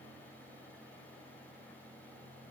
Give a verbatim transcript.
(no speech)